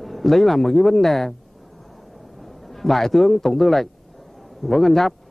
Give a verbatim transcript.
Đấy là một cái vấn đề Đại tướng Tổng tư lệnh Võ Nguyên Giáp